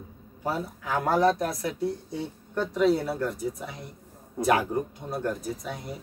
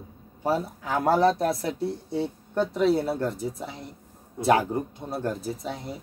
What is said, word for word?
पण आम्हाला त्यासाठी एकत्र येणं गरजेचं आहे, जागरूक होणं गरजेचं आहे.